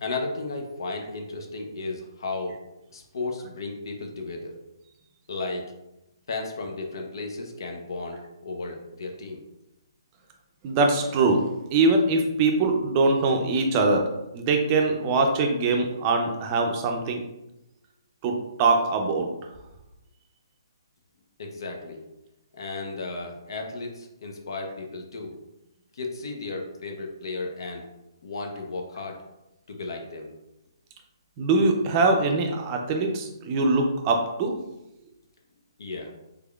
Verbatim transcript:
Another thing I find interesting is how sports bring people together. Like fans from different places can bond over their team. That's true. Even if people don't know each other, they can watch a game and have something to talk about. Exactly. And uh, athletes inspire people too. Kids see their favorite player and want to work hard to be like them. Do you have any athletes you look up to? Yeah.